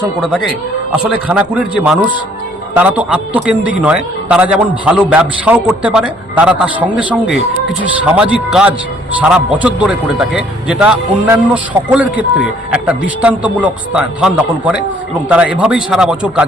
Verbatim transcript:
করে থাকে। আসলে খানাকুলের যে মানুষ তারা তো আত্মকেন্দ্রিক নয়, তারা যেমন ভালো ব্যবসাও করতে পারে, তারা তার সঙ্গে সঙ্গে কিছু সামাজিক কাজ সারা বছর ধরে করে থাকে, যেটা অন্যান্য সকলের ক্ষেত্রে একটা দৃষ্টান্তমূলক স্থান দখল করে এবং তারা এভাবেই সারা বছর কাজ